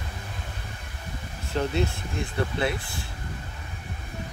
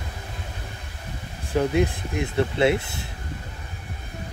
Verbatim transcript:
So this is the place.